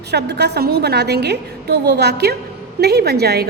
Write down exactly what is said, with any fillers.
शब्द का समूह बना देंगे तो वो वाक्य नहीं बन जाएगा।